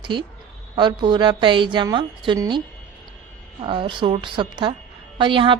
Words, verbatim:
थी और पूरा पैजामा चुन्नी और सूट सब था। और यहाँ